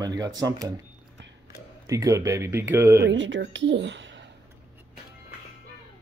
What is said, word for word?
And you got something. Be good, baby. Be good. Bring the jerky.